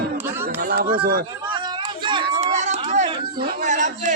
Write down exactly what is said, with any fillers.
লাভ হয়েছে